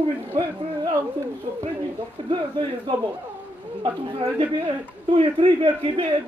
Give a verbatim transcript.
Autem so prednji, to je domov. A tu, tu je tri velike